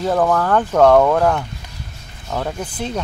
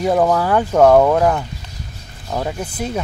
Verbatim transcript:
Y a lo más alto, ahora, ahora que siga.